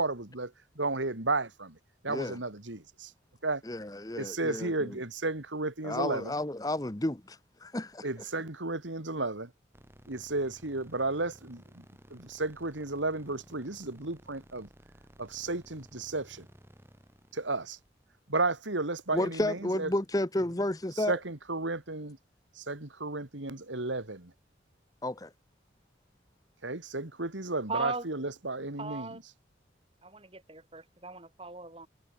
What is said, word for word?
daughter was blessed. Go ahead and buy it from me. That yeah. was another Jesus. Okay. Yeah, yeah. It says yeah, here yeah. in Second Corinthians I eleven. Was, I, was, I was Duke. In Second Corinthians eleven, it says here, but unless Second Corinthians eleven, verse three. This is a blueprint of, of Satan's deception to us. But I fear, lest by what any chapter, means... What book, chapter, verse is that? Second Corinthians, Second Corinthians eleven. Okay. Okay, Second Corinthians eleven. Pause, but I fear, lest by any pause. means... I want to get there first, because I want to follow along.